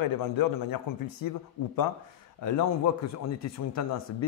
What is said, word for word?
et les vendeurs de manière compulsive ou pas. Là, on voit qu'on était sur une tendance